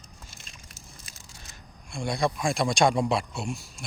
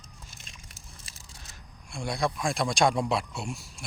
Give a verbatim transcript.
ไม่เป็นไรครับให้ธรรมชาติบำบัดผม